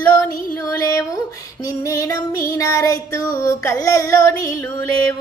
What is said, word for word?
లో నీళ్ళు లేవు నిన్నే నమ్మిన రైతు కళ్ళల్లో నీళ్ళు లేవు.